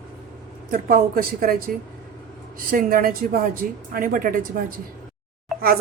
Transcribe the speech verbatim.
तर पाहू कशी करायची शेंगदाण्याची भाजी आणि बटाट्याची भाजी. आज